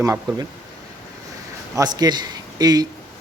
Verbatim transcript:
মাফ করবেন। আজকের এই